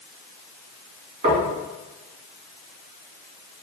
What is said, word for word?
(no speech)